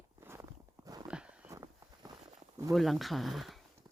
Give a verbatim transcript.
บนหลังคา